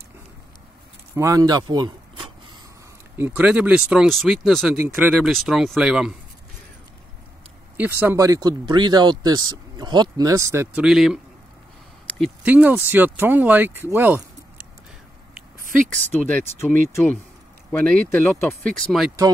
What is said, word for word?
Wonderful. Incredibly strong sweetness and incredibly strong flavor. If somebody could breathe out this hotness that really, it tingles your tongue like, well, figs do that to me too. When I eat a lot of figs, my tongue